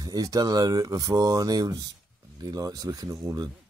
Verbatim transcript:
he's done a load of it before, and he was he likes looking at all the